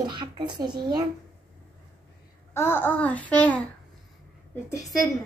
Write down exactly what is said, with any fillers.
الحاجة سرية. اه اه عارفاها، بتحسدنا.